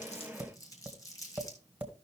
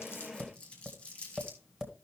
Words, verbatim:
(no speech)